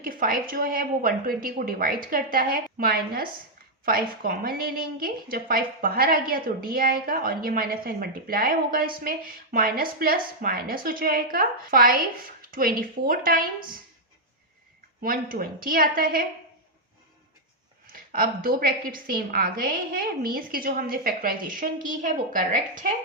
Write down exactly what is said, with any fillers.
कि फाइव जो है वो वन ट्वेंटी को डिवाइड करता है, माइनस फाइव कॉमन ले लेंगे, जब फाइव बाहर आ गया तो डी आएगा और ये माइनस साइन मल्टीप्लाई होगा, इसमें माइनस प्लस माइनस हो जाएगा, five twenty four times one twenty आता है। अब दो ब्रैकेट सेम आ गए हैं, मीन्स कि जो हमने फैक्टराइजेशन की है वो करेक्ट है।